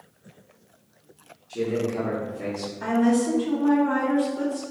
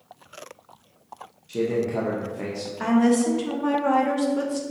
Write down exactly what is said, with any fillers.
She had been covering her face. I listened to my rider's footsteps.